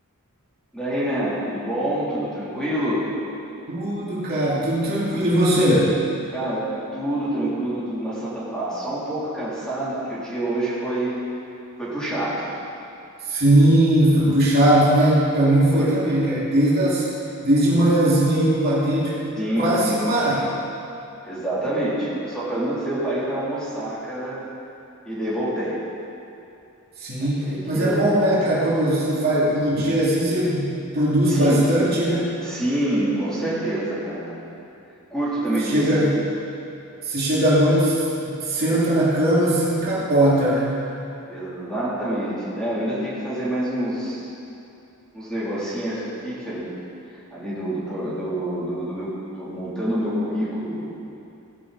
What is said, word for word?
Daí, man, tudo bom? Tudo tranquilo? Tudo, cara, tudo tranquilo. E você? Cara, tudo tranquilo, tudo na santa paz. Só um pouco cansado porque o dia hoje foi foi puxado. Sim, foi puxado, né? Pra mim foi também, cara. Desde as, desde manhãzinha indo bater, tipo, Sim, quase sem parar. exatamente. Só para não dizer, eu parei para almoçar, cara, e daí voltei. Sim, Aí mas é que bom, né, cara, quando você faz no dia assim, você produz sim, bastante, né? sim, com certeza, cara. Curto também dia Chega, assim. você chega à noite, senta na cama assim, capota, né? Exatamente. É, eu ainda tenho que fazer mais uns uns negocinhos aqui, que ali do, do, pro- do, do, do meu, tô montando o meu currículo